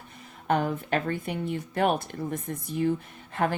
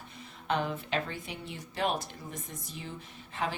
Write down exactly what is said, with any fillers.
of everything you've built. This is you having